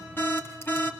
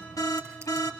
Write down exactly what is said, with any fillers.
(no speech)